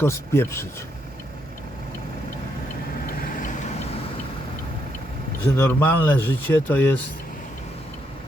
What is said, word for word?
lekko spieprzyć. Że normalne życie to jest